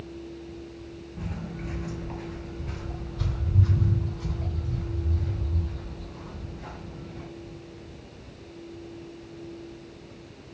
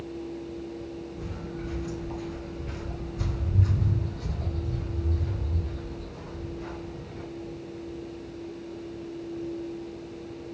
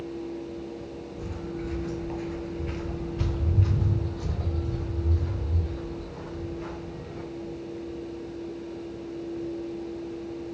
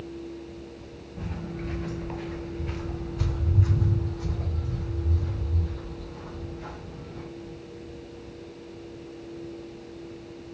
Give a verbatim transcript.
(no speech)